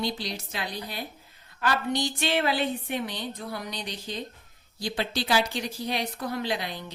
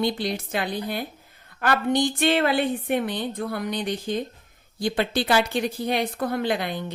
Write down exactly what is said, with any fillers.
Plates डाली हैं। अब नीचे वाले हिस्से में जो हमने देखे ये पट्टी काट के रखी है इसको हम लगाएंगे।